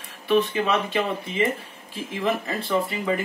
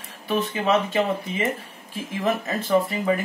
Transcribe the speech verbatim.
तो उसके बाद क्या होती है कि इवन एंड सॉफ्टनिंग बॉडी